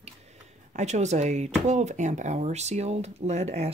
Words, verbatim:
I chose a twelve amp hour sealed lead acid